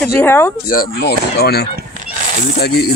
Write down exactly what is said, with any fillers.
to be helped? Yeah, no, down here.